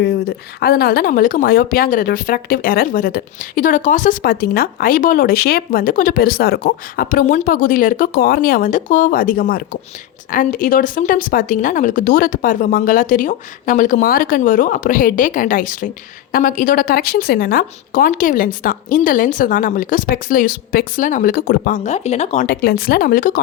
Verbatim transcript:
விழுவுது. அதனால தான் நம்மளுக்கு மயோப்பியாங்கிற ரிஃப்ராக்டிவ் எரர் வருது. இதோட காசஸ் பார்த்திங்கன்னா ஐபாலோட ஷேப் வந்து கொஞ்சம் பெருசாக இருக்கும். அப்புறம் முன்பகுதியில் இருக்க கார்னியா வந்து கோவ் அதிகமாக இருக்கும். அண்ட் இதோட சிம்டம்ஸ் பார்த்திங்கன்னா நம்மளுக்கு தூரத்து பார்வை மங்கலாக தெரியும், நம்மளுக்கு மாறுக்கண் வரும், அப்புறம் head Ek and eye strain. நமக்கு இதோட கரெக்ஷன்ஸ் என்னென்னா கான்கேவ் லென்ஸ் தான். இந்த லென்ஸை தான் நம்மளுக்கு ஸ்பெக்ஸில் யூஸ் ஸ்பெக்ஸில் நம்மளுக்கு கொடுப்பாங்க, இல்லைனா காண்டாக்ட் லென்ஸில் நம்மளுக்கு